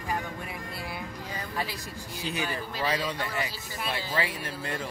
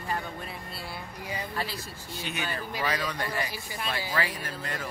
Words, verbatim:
We have a winner here. Yeah, I think she cheated. She hit it right on the X, like right in the middle.